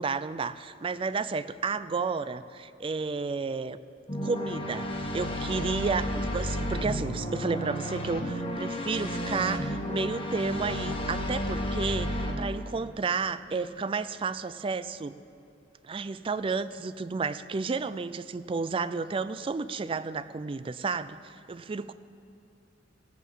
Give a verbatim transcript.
dá, não dá, mas vai dar certo. Agora, é... comida, eu queria, assim, porque assim, eu falei pra você que eu prefiro ficar meio termo aí, até porque pra encontrar, é, fica mais fácil acesso a restaurantes e tudo mais, porque geralmente, assim, pousada e hotel, eu não sou muito chegada na comida, sabe? Eu prefiro